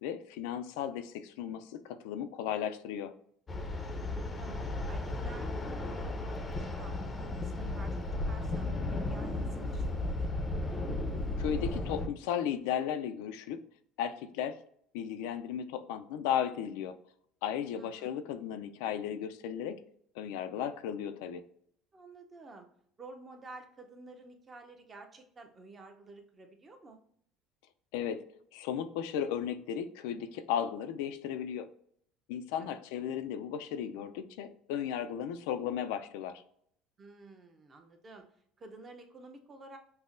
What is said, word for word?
ve finansal destek sunulması katılımı kolaylaştırıyor. Tamam. Aileler acaba bu sayılar çok artarsa engel nasıl aşılabilir? Köydeki toplumsal liderlerle görüşülüp erkekler bilgilendirme toplantısına davet ediliyor. Ayrıca Hı, başarılı kadınların hikayeleri gösterilerek önyargılar kırılıyor tabii. anladım. Rol model kadınların hikayeleri gerçekten ön yargıları kırabiliyor mu? Evet, somut başarı örnekleri köydeki algıları değiştirebiliyor. İnsanlar Evet. çevrelerinde bu başarıyı gördükçe ön yargılarını sorgulamaya başlıyorlar. Hımm, anladım. Kadınların ekonomik olarak